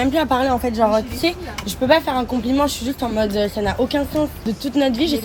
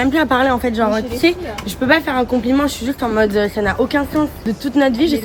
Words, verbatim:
J'aime bien parler en fait, genre tu sais, je peux pas faire un compliment, je suis juste en mode ça n'a aucun sens de toute notre vie. Je